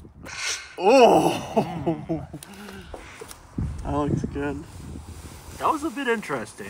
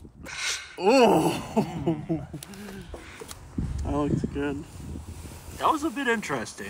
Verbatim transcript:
Oh, mm. That looks good. That was a bit interesting.